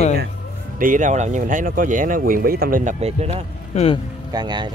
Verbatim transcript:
đi ở đâu làm như mình thấy nó có vẻ nó quyền bí tâm linh đặc biệt đó đó. Ừ. Càng ngày